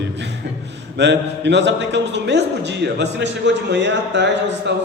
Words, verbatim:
né? E nós aplicamos no mesmo dia. A vacina chegou de manhã, à tarde nós estávamos